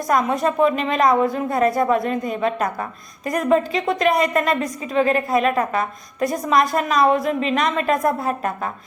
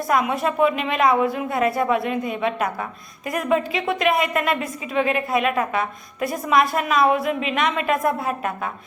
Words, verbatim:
अमावस्या पौर्णिमेला आवर्जून घराच्या बाजूने दहीभात टाका. तसेच भटके कुत्रे आहेत त्यांना बिस्किट वगैरे खायला टाका. तसेच माशांना आवर्जून बिना मिठाचा भात टाका.